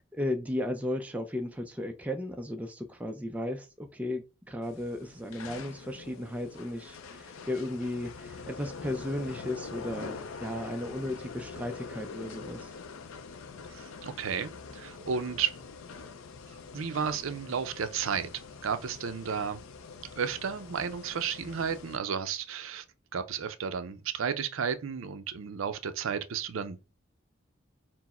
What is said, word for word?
Äh, die als solche auf jeden Fall zu erkennen, also, dass du quasi weißt: „Okay, grade ist es eine Meinungsverschiedenheit und nicht, ja, irgendwie etwas Persönliches oder, ja, eine unnötige Streitigkeit oder so was.“ Okay. Und wie war's im Lauf der Zeit? Gab es denn da öfter Meinungsverschiedenheiten? Also, hast gab es öfter dann Streitigkeiten und im Lauf der Zeit bist du dann